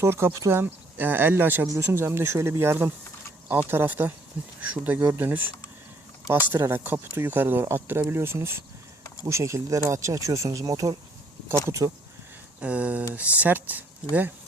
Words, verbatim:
Motor kaputu hem yani elle açabiliyorsunuz hem de şöyle bir yardım alt tarafta şurada gördüğünüz bastırarak kaputu yukarı doğru attırabiliyorsunuz. Bu şekilde rahatça açıyorsunuz. Motor kaputu e, sert ve